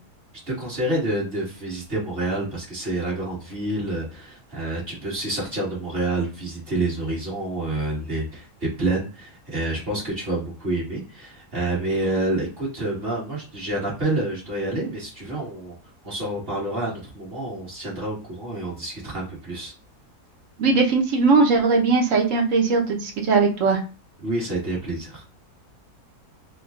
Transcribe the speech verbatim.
Je te conseillerais de, de visiter Montréal parce que c'est la grande ville. Euh, tu peux aussi sortir de Montréal, visiter les horizons, euh, les, les plaines. Euh, je pense que tu vas beaucoup aimer. Euh, mais euh, écoute, euh, moi, moi, j'ai un appel, euh, je dois y aller. Mais si tu veux, on, on s'en reparlera à un autre moment. On se tiendra au courant et on discutera un peu plus. Oui, définitivement, j'aimerais bien. Ça a été un plaisir de discuter avec toi. Oui, ça a été un plaisir.